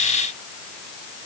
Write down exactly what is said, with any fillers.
(no speech)